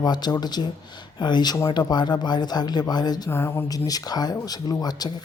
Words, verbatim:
বাচ্চা উঠেছে আর এই সময়টা পায়রা বাইরে থাকলে বাইরের নানা রকম জিনিস খায় সেগুলো বাচ্চাকে